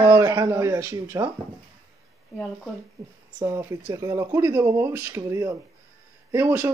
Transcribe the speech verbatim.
ريحانه يا عشيوتها. يلا كل صافي تيقوا. يلا كولي دابا ماما باش تكبري. يلا ايوا